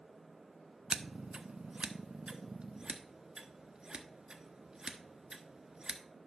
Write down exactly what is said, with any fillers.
(no speech)